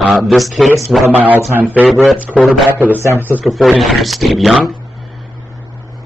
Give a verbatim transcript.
Uh, this case, one of my all-time favorites, quarterback of the San Francisco forty-niners, Steve Young.